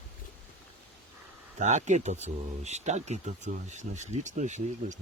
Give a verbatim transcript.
Takie to coś, takie to coś, no śliczne, śliczne.